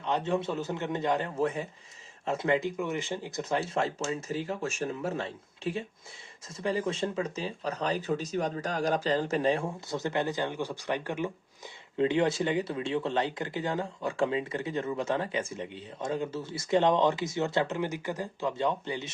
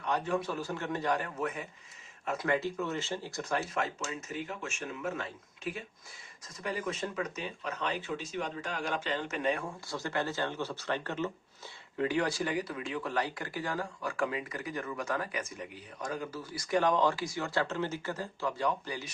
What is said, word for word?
आज जो हम सॉल्यूशन करने जा रहे हैं वो है arithmetic progression exercise five point three का क्वेश्चन नंबर नाइन। ठीक है, सबसे पहले क्वेश्चन पढ़ते हैं। और हाँ, एक छोटी सी बात बेटा, अगर आप चैनल पे नए हो तो सबसे पहले चैनल को सब्सक्राइब कर लो। वीडियो अच्छी लगे तो वीडियो को लाइक करके जाना और कमेंट करके जरूर बताना कैसी लगी है। और अगर इसके अलावा और किसी और चैप्टर में दिक्कत है तो आप जाओ प्लेलिस्ट